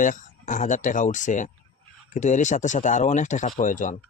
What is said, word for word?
এক হাজার টাকা উঠছে, কিন্তু এর সাথে সাথে আরও অনেক টাকার প্রয়োজন।